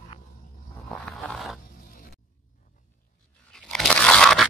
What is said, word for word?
(no speech)